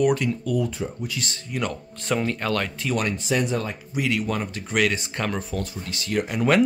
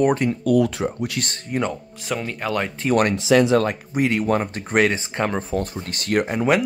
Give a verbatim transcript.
fourteen Ultra, which is, you know, Sony L I T one in Senza, like really one of the greatest camera phones for this year. And when